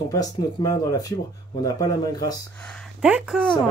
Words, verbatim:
On passe notre main dans la fibre, on n'a pas la main grasse. D'accord.